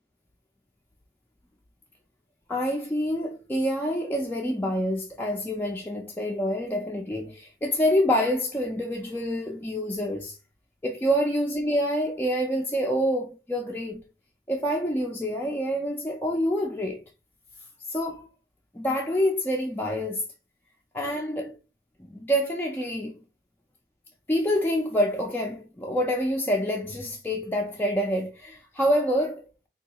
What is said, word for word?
I feel A I is very biased, as you mentioned, it's very loyal, definitely. It's very biased to individual users. If you are using A I, A I will say, oh, you're great. If I will use A I, A I will say, oh, you are great. So that way it's very biased. And definitely people think, but okay, whatever you said, let's just take that thread ahead. However,